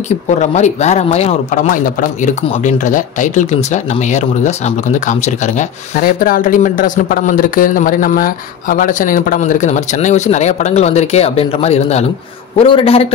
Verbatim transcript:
தூக்கி போடுற மாதிரி வேற மாதிரியான ஒரு படமாக இந்த படம் இருக்கும் அப்படின்றத டைட்டில் கிளிம்ஸில் நம்ம ஏஆர் முருகதாஸ் நம்மளுக்கு வந்து காமிச்சிருக்காருங்க. நிறைய பேர் ஆல்ரெடி மெட்ராஸ்னு படம் வந்திருக்கு, இந்த மாதிரி நம்ம வட சென்னை படம் வந்திருக்கு, இந்த மாதிரி சென்னை வச்சு நிறைய படங்கள் வந்திருக்கே அப்படின்ற மாதிரி இருந்தாலும் ஒரு ஒரு டேரக்டர்